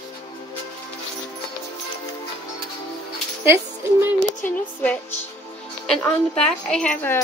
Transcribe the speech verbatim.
This is my Nintendo Switch, and on the back I have a